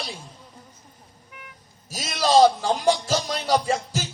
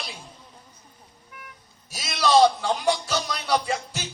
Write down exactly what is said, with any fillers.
ఇలా నమ్మకమైన వ్యక్తి